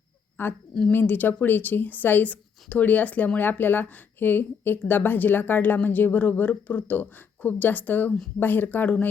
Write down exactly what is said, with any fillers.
आत मेहंदीच्या पुडीची साईज थोडी असल्यामुळे आपल्याला हे एकदा भाजीला काढला म्हणजे बरोबर पुरतो, खूप जास्त बाहेर काढू नये.